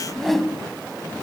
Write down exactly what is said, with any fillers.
(no speech)